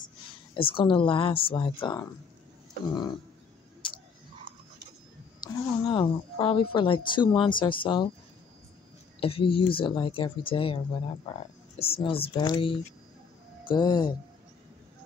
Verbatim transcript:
It's going to last like, um, hmm, I don't know, probably for like two months or so. If you use it like every day or whatever. It smells very good.